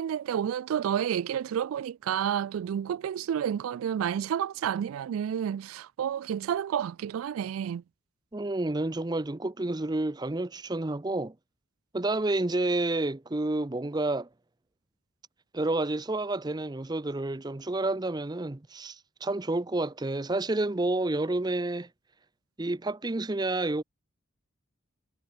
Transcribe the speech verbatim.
했는데 오늘 또 너의 얘기를 들어보니까 또 눈꽃빙수로 된 거는 많이 차갑지 않으면은 어, 괜찮을 것 같기도 하네. 음, 나는 정말 눈꽃 빙수를 강력 추천하고, 그다음에 이제 그 뭔가 여러 가지 소화가 되는 요소들을 좀 추가를 한다면은 참 좋을 것 같아. 사실은 뭐 여름에 이 팥빙수냐